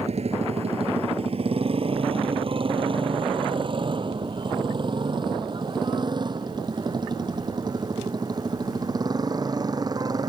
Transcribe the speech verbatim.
(no speech)